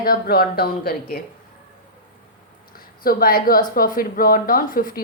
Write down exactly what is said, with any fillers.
Brought down करके. सो by gross profit brought down fifty